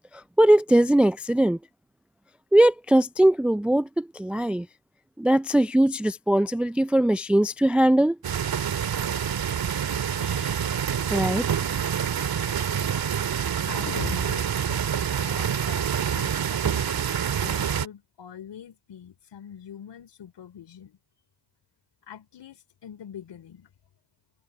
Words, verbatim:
What if there's an accident? We are trusting robot with life. That's a huge responsibility for machines to handle, right? Should always be some human supervision, at least in the beginning.